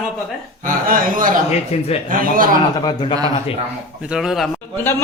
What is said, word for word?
मित्रांनो